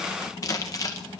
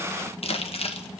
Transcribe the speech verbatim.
(no speech)